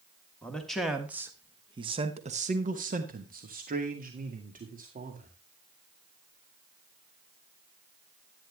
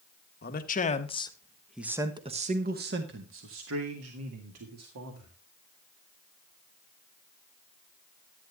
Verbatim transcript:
On a chance, he sent a single sentence of strange meaning to his father.